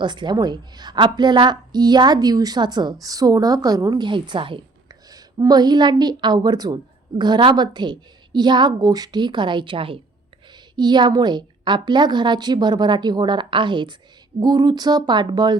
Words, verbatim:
असल्यामुळे आपल्याला या दिवसाचं सोनं करून घ्यायचं आहे. महिलांनी आवर्जून घरामध्ये ह्या गोष्टी करायच्या आहे. यामुळे आपल्या घराची भरभराटी होणार आहेच, गुरुचं पाठबळ